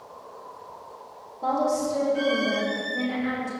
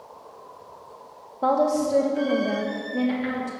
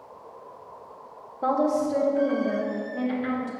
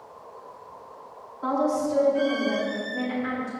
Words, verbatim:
Paulus stood in the window and asked